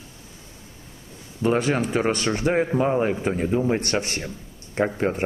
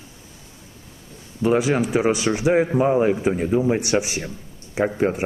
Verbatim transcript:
Блажен, кто рассуждает мало, и кто не думает совсем, как Петр